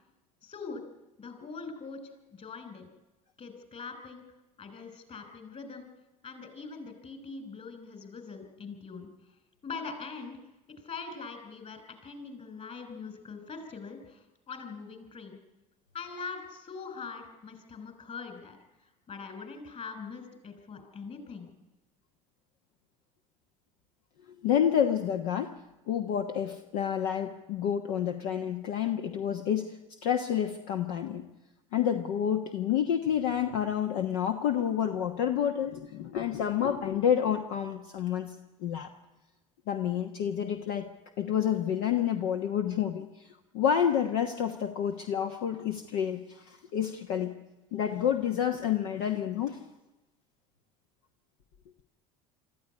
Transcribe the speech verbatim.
Soon the whole coach joined in, kids clapping, adults tapping rhythm, and the, even the T T blowing his whistle in tune. By the end, it felt like we were attending a live musical festival on a moving train. I laughed so hard my stomach hurt there, but I wouldn't have missed it for anything. Then there was the guy who bought a f- a live goat on the train and claimed it was his stress relief companion. And the goat immediately ran around and knocked over water bottles and somehow ended on, on someone's lap. The man chased it like it was a villain in a Bollywood movie, while the rest of the coach laughed hysteri- hysterically. That goat deserves a medal, you know.